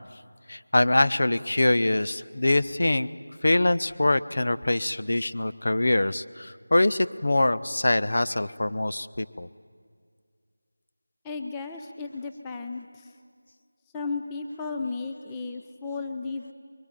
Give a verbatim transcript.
I'm actually curious. Do you think freelance work can replace traditional careers, or is it more of a side hustle for most people? I guess it depends. Some people make a full living